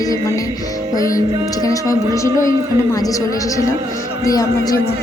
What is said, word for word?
মানে ওই যেখানে সবাই বসেছিল ওইখানে মাঝে চলে এসেছিলাম। দিয়ে আমার যে